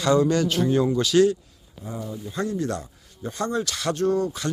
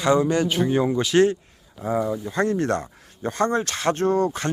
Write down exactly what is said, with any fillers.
다음에 중요한 것이 황입니다. 황을 자주 간